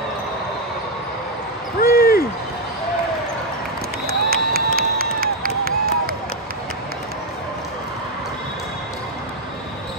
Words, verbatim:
Breathe.